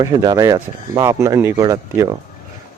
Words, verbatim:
পাশে যারাই আছে বা আপনার নিকটাত্মীয়